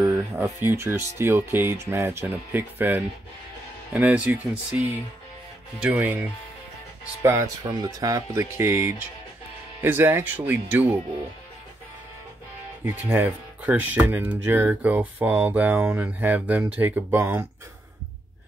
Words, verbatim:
a future steel cage match and a pick fed. And as you can see, doing spots from the top of the cage is actually doable. You can have Christian and Jericho fall down and have them take a bump.